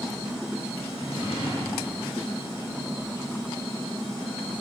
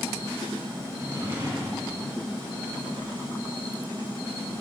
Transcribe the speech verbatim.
(no speech)